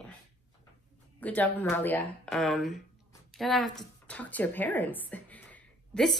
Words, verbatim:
Good job, Amalia. Um, then I have to talk to your parents. This